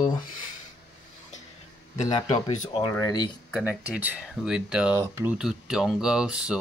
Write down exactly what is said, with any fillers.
So the laptop is already connected with the Bluetooth dongle, so